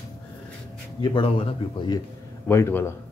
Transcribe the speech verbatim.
ये बड़ा हुआ ना प्यूपा, ये वाइट वाला।